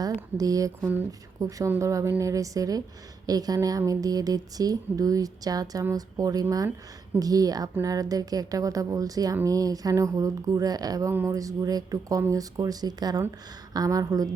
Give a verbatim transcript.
দিয়ে খুব সুন্দরভাবে নেড়ে চেড়ে এখানে আমি দিয়ে দিচ্ছি দুই চা চামচ পরিমাণ ঘি। আপনাদেরকে একটা কথা বলছি, আমি এখানে হলুদ গুঁড়া এবং মরিচ গুঁড়া একটু কম ইউজ করছি, কারণ আমার হলুদ